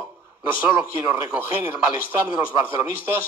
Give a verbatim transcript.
No solo quiero recoger el malestar de los barcelonistas,